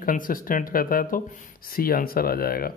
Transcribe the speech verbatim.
Consistent रहता है तो सी आंसर आ जाएगा।